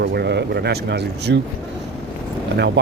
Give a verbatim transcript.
with, a, with an Ashkenazi Jew, an albino.